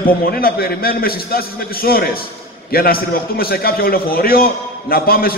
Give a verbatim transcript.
Υπομονή να περιμένουμε συστάσεις με τις ώρες για να στριμωχτούμε σε κάποιο λεωφορείο, να πάμε